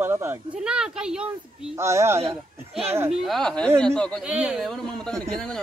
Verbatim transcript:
Sila kayon sepi. Ah ya ya. Eh mi. Ah, ya to ko ni ni, ano mang matang ni kinang